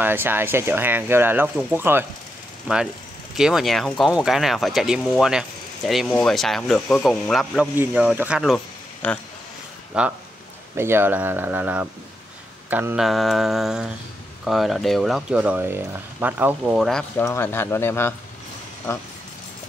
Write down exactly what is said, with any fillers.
mà xài xe chở hàng kêu là lốc Trung Quốc thôi, mà kiếm ở nhà không có một cái nào, phải chạy đi mua nè, chạy đi mua về xài không được, cuối cùng lắp lốc zin cho, cho khách luôn. À, đó bây giờ là là là, là canh uh, coi là đều lốc chưa rồi uh, bắt ốc vô ráp cho nó hoàn thành cho anh em ha. Đó.